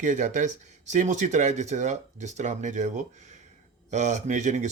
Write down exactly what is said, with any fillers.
किया जाता है। सेम उसी तरह है जिस तरह जिस तरह हमने जो है वो मेजरिंग